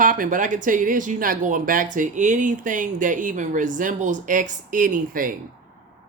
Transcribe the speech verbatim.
popping, but I can tell you this, you're not going back to anything that even resembles X anything.